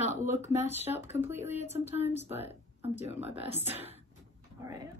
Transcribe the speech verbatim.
not look matched up completely at sometimes, but I'm doing my best. All right,